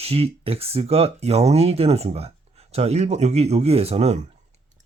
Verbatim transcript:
gx가 영이 되는 순간, 자 일 번 여기 여기에서는